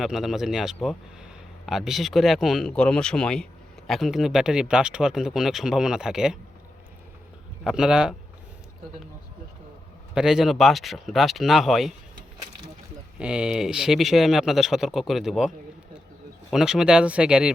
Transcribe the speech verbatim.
আপনাদের মাঝে নিয়ে আসবো। আর বিশেষ করে এখন গরমের সময় এখন কিন্তু ব্যাটারি ব্রাস্ট হওয়ার কিন্তু অনেক সম্ভাবনা থাকে। আপনারা ব্যাটারি যেন বাস্ট ব্রাস্ট না হয় সে বিষয়ে আমি আপনাদের সতর্ক করে দেব। অনেক সময় দেখা যাচ্ছে গাড়ির